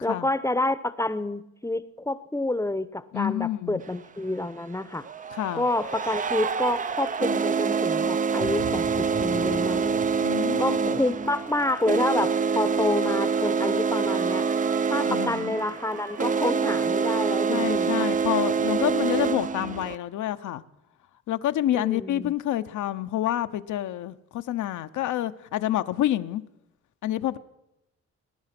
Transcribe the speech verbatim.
แล้ควก็่ะ จะได้ประกันชีวิตควบคู่เลยกับอืการแบบเปิดบัญม ชีเหล่านั้นน่ะค่ะ ค่ก็ะ ประกันชีวิตก็ครอบคลุมไปจนถึงแบบอายุ สองสิบ ปีเลยมั้ง ก็คุ้มมาก ๆ เลย ถ้าแบบพอโตมาจนอายุประมาณเนี้ย ถ้าอืประกันในม ราคานั้นก็คงหาไม่ได้แล้วจริง ใช่ ๆ พอ มันก็ มันก็จะบวกตามวัยเราด้วยอะค่ะ แล้วก็จะมีอือันนี้พี่เพิ่งม เคยทำ เพราะว่าไปเจอโฆษณา ก็ เออ อาจจะเหมาะกับผู้หญิง อันนี้พอ